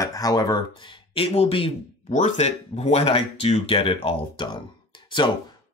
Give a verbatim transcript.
However, it will be worth it when I do get it all done. So